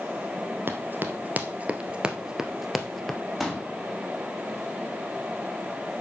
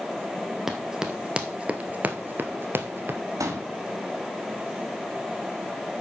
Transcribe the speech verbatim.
(no speech)